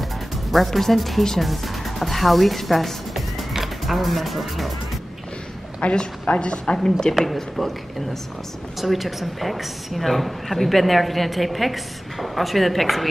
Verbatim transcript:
representations of how we express our mental health. I just, I just, I've been dipping this book in this sauce. So we took some pics, you know. Okay. Have you been there if you didn't take pics? I'll show you the pics that we